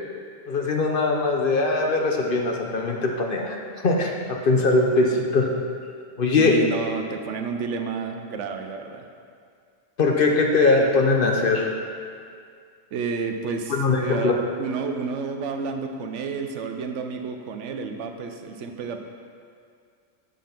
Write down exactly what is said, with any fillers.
O sea, si no nada más de, ah, a ver, resolviendo, o sea, también te pone a, a pensar un pesito. Sí, Oye, no, te ponen un dilema grave, la verdad. ¿por qué qué te ponen a hacer? Eh, Bueno, pues un ejemplo. eh, uno, uno va hablando con él, se va volviendo amigo con él, él va, pues, él siempre